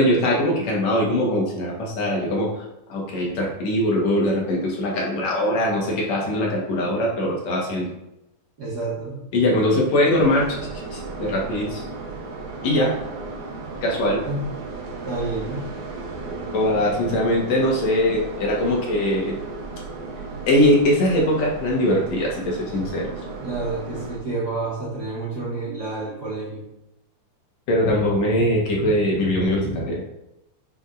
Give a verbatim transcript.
Yo estaba como que calmado y como como si nada pasara, yo como, ah, okey, transcribo, luego de repente uso una calculadora, no sé qué estaba haciendo la calculadora, pero lo estaba haciendo. Y ya cuando se fue normal, chi, chi, chi, chi, de rapidísimo. Y ya, casual. Ah, está bien. Joda, sinceramente, no sé, era como que ey, esas épocas eran divertidas, si te soy sincero. La verdad es que sí, vas a tener mucho la uni la el colegio. Pero tampoco me quejo de mi vida universitaria.